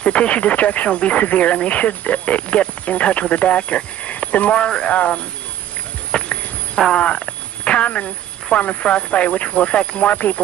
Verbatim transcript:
the tissue destruction will be severe, and they should get in touch with a doctor. The more um, uh, common form of frostbite, which will affect more people,